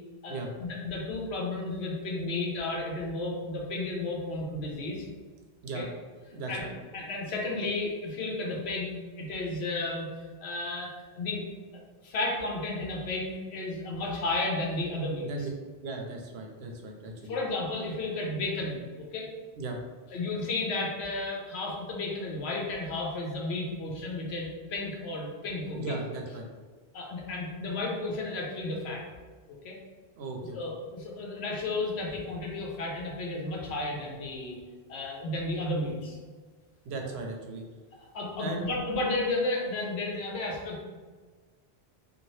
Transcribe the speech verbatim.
Uh, Yeah. the, the two problems with pig meat are it is more the pig is more prone to disease. Okay, Yeah. That's and right. and secondly, if you look at the pig, it is um, uh, the fat content in a pig is uh, much higher than the other Then the, meats. yeah, that's right. That's right. For Actually. example, if you look at bacon, okay, Yeah. you'll see that uh, half of the bacon is white and half is the meat portion, which is pink or pink. Okay, Yeah, that's right. uh, and the white portion is actually the fat. Okay, Okay. so, so uh, that shows that the quantity of fat in a pig is much higher than the uh, than the other meats. That's right. Actually. Uh, uh, And but but there's the other then there's the other aspect